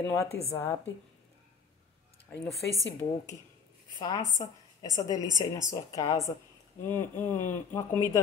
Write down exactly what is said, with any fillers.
no WhatsApp, aí no Facebook. Faça essa delícia aí na sua casa. Um, um, uma comida